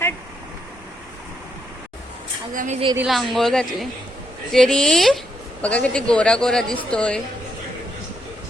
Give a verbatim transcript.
आज आम्ही जेरीला आंघोळ घातली. जेरी बघा किती गोरा गोरा दिसतोय.